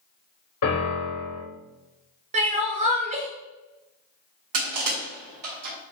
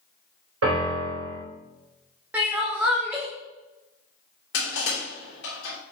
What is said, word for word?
(no speech)